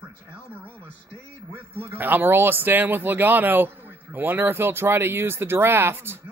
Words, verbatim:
Almirola staying with Logano. I wonder if he'll try to use the draft.